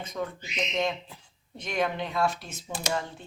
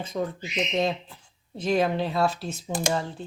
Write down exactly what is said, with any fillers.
सोर की कहते हैं, ये हमने हाफ़ टी स्पून डाल दी।